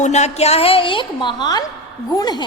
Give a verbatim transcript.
होना क्या है? एक महान गुण है।